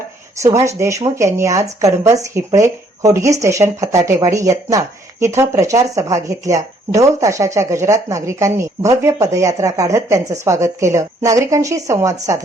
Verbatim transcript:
सुभाष देशमुख यांनी आज कणबस, हिपळे, होडगी स्टेशन, फताटेवाडी, यत्ना इथं प्रचार सभा घेतल्या. ढोल ताशाच्या गजरात नागरिकांनी भव्य पदयात्रा काढत त्यांचं स्वागत केलं. नागरिकांशी संवाद साधला.